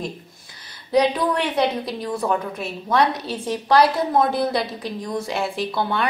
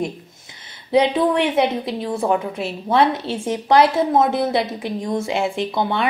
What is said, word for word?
There are two ways that you can use AutoTrain. One is a Python module that you can use as a command